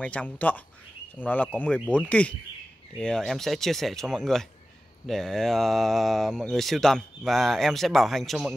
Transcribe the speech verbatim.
ngay Trang Phúc Thọ, trong đó là có mười bốn kỳ. Thì uh, em sẽ chia sẻ cho mọi người để uh, mọi người sưu tầm, và em sẽ bảo hành cho mọi người